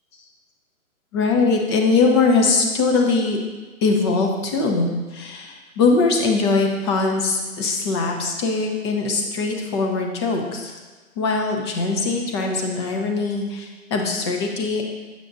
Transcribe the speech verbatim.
Right, and humor has totally evolved too. Boomers enjoy puns, slapstick, and straightforward jokes, while Gen Z thrives on irony, absurdity,